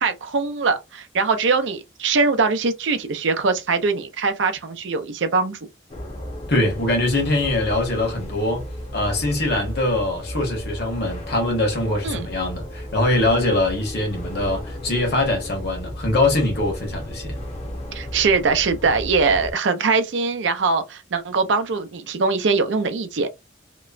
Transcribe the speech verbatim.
太空了，然后只有你深入到这些具体的学科，才对你开发程序有一些帮助。对，我感觉今天也了解了很多呃新西兰的硕士学生们他们的生活是怎么样的，嗯、然后也了解了一些你们的职业发展相关的，很高兴你给我分享这些。是的，是的，也很开心，然后能够帮助你提供一些有用的意见。